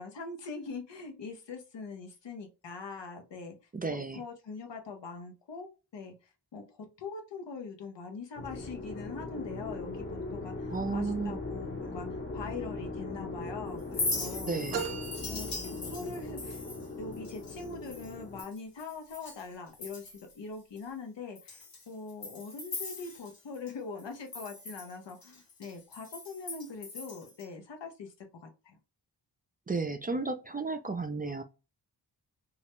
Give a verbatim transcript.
상징이 있을 수는 있으니까 네 네. 버터 종류가 더 많고 네 뭐 버터 같은 걸 유독 많이 사 가시기는 하던데요. 여기 버터가 어. 맛있다고 뭔가 바이럴이 됐나 봐요. 그래서 네. 어 버터를 여기 제 친구들은 "많이 사 와, 사 와 달라." 이러시더 이러긴 하는데 어 어른들이 버터를 원하실 것 같진 않아서 네 과자 종류는 그래도 네 사 갈 수 있을 것 같아요. 네. 좀 더 편할 것 같네요.